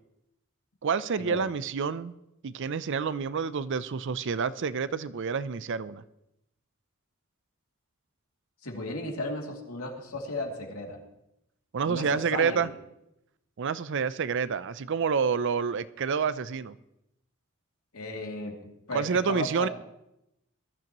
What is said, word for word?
¿Cuál sería la misión y quiénes serían los miembros de tu, de su sociedad secreta si pudieras iniciar una? Si pudiera iniciar una, so una sociedad secreta. Una sociedad una secreta. Una sociedad secreta, así como lo, lo, lo el credo de asesino. Eh, pues, ¿Cuál sería tu misión?